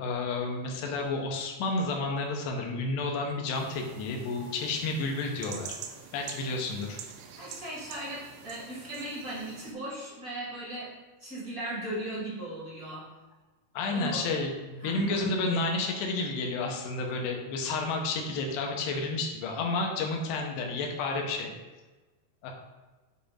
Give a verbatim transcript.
Eee, mesela bu Osmanlı zamanlarında sanırım ünlü olan bir cam tekniği, bu çeşmi bülbül diyorlar. Belki biliyorsundur. Şey şöyle e, üfleme gibi hani içi boş ve böyle çizgiler dönüyor gibi oluyor. O Aynen mu? şey, benim gözümde böyle nane şekeri gibi geliyor aslında böyle, bir sarmal bir şekilde etrafı çevrilmiş gibi ama camın kendinde yekpare bir şey. Ah.